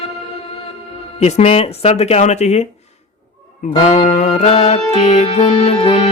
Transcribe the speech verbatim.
इसमें शब्द क्या होना चाहिए? भौरा के गुनगुन